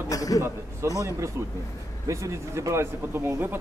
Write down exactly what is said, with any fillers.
Депутати, шановні присутні, ви сьогодні зібралися по тому випадку.